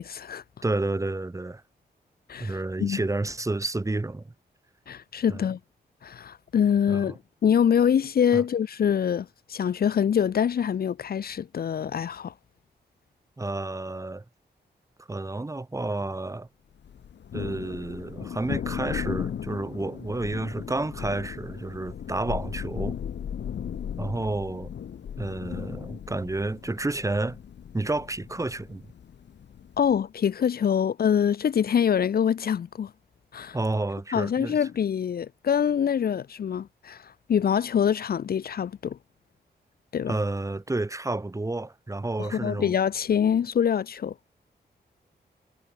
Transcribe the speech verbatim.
对对对对对，就是一起在那儿撕撕逼什么的。对，是的。嗯，然后你有没有一些啊就是想学很久但是还没有开始的爱好？呃，可能的话，呃，还没开始，就是我我有一个是刚开始，就是打网球。然后呃，感觉就之前你知道匹克球吗？哦，匹克球，呃，这几天有人跟我讲过，哦，是那好像是比跟那个什么羽毛球的场地差不多，对吧？呃，对，差不多。然后是那种和比较轻塑料球。